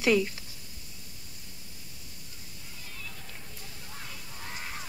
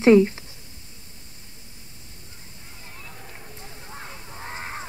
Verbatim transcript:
thief